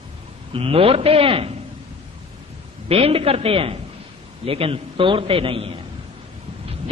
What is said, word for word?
मोड़ते हैं, बेंड करते हैं, लेकिन तोड़ते नहीं हैं।